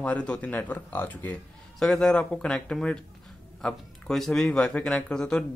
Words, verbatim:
हमारे दो तीन नेटवर्क आ चुके हैं। सो अगर आपको कनेक्ट में आप कोई से भी वाईफाई कनेक्ट करते हो तो